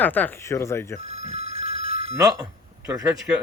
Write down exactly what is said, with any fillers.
A tak się rozejdzie. No, troszeczkę